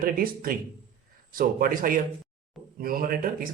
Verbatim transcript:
It is three. So what is higher? Numerator is